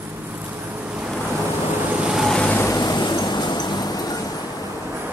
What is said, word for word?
(no speech)